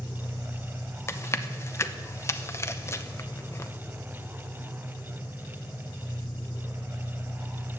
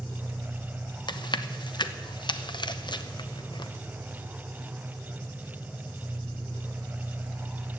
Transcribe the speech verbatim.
(no speech)